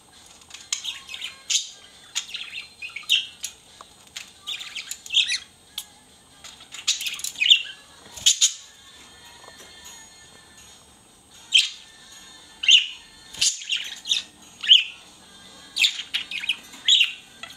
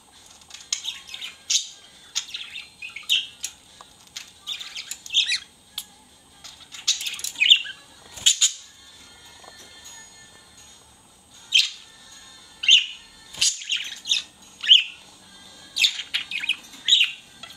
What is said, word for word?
(no speech)